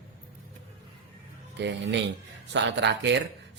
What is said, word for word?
Oke, ini soal terakhir.